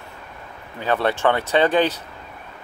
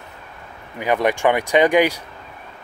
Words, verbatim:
We have electronic tailgate,